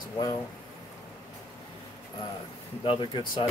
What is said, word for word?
as well. Uh, the other good side